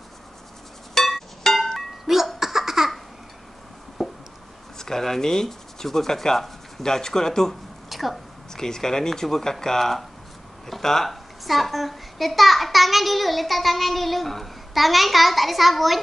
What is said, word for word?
Sekarang ni cuba kakak. Dah cukup dah tu? Cukup. Okay, sekarang ni cuba kakak letak. Sa uh, letak tangan dulu, letak tangan dulu. Ha. Tangan kalau tak ada sabun.